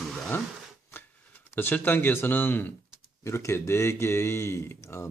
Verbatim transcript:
칠 단계에서는 이렇게 네 개의